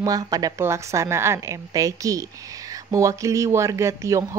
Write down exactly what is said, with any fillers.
rumah pada pelaksanaan M T Q. Mewakili warga Tionghoa